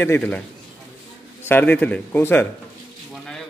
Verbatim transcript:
ଦେଇଥିଲା ସାର୍ ଦେଇଥିଲେ କୋଉ ସାର୍